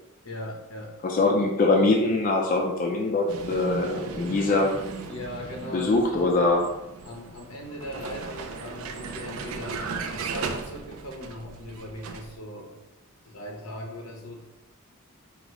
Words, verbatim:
Ja, ja. Hast du auch die Pyramiden, hast du auch die Pyramiden dort äh, in Giza Ja, genau. Also besucht oder? am, am Ende der Reise ähm, sind wir entweder nach Kairo zurückgekommen und haben auf den Pyramiden noch so drei Tage oder so